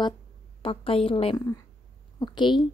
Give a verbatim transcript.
pakai lem. Oke. Okay?